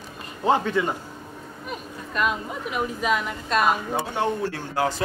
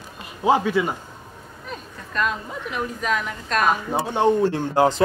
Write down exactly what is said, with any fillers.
Wapi tena? Eh, kakaangu, mbona tunaulizana kakaangu? Naona huu ni mda